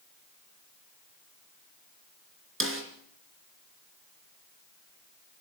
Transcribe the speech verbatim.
(no speech)